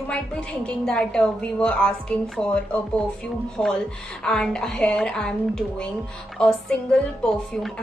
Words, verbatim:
You might be thinking that uh, we were asking for a perfume haul, and here I am doing a single perfume